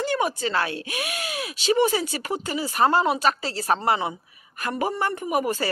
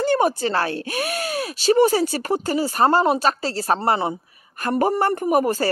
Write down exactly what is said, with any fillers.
멋진 아이. 십오 센티미터 포트는 사만 원, 짝대기 삼만 원. 한 번만 품어보세요.